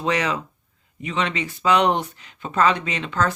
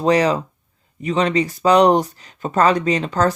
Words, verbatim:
well. You're going to be exposed for probably being the person